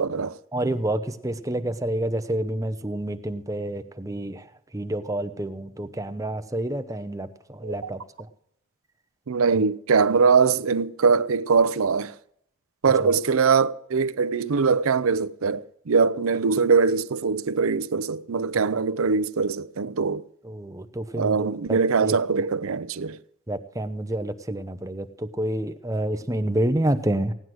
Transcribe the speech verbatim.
और ये work space के लिए कैसा रहेगा? जैसे अभी मैं जूम मीटिंग पे कभी वीडियो कॉल पे हूँ तो कैमरा सही रहता है इन लैपटॉप लैपटॉप्स का? नहीं, कैमरास इनका एक और फ्लॉ है, पर अच्छा उसके लिए आप एक एडिशनल वेबकैम ले सकते हैं या अपने दूसरे डिवाइसेस को फोन्स की तरह यूज कर सकते, मतलब कैमरा की तरह यूज कर सकते हैं। तो तो तो फिर मुझे अम, मेरे ख्याल से आपको दिक्कत नहीं आनी चाहिए। वेबकैम मुझे अलग से लेना पड़ेगा? तो कोई अ, इसमें इनबिल्ड नहीं आते हैं?